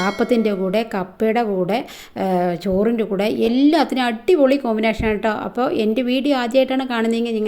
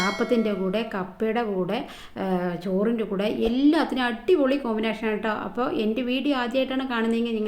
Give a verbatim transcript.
അപ്പത്തിൻ്റെ കൂടെ കപ്പയുടെ കൂടെ ചോറിൻ്റെ കൂടെ എല്ലാത്തിനും അടിപൊളി കോമ്പിനേഷൻ കേട്ടോ. അപ്പോൾ എൻ്റെ വീഡിയോ ആദ്യമായിട്ടാണ് കാണുന്നതെങ്കിൽ